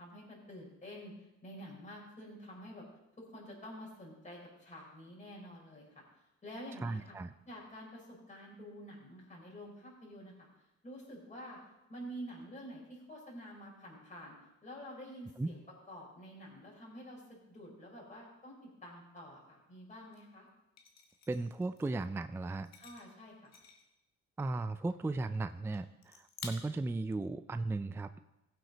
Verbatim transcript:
ทำให้มันตื่นเต้นในหนังมากขึ้นทำให้แบบทุกคนจะต้องมาสนใจกับฉากนี้แน่นอนเลยค่ะแล้วอย่าใช่งเงี้ยค่ะครับจากการประสบการณ์ดูหนังค่ะในโรงภาพยนตร์น่ะค่ะรู้สึกว่ามันมีหนังเรื่องไหนที่โฆษณามาผ่านๆแล้วเราได้ยินอือฮึ เสียงประกอบในหนังแล้วทำให้เราสะดุดแล้วแบบว่าต้องติดตามต่ออะค่ะมีบ้างไหมคะเป็นพวกตัวอย่างหนังเหรอครับค่ะใช่ค่ะอ่าพวกตัวอย่างหนังเนี่ยมันก็จะมีอยู่อันหนึ่งครับ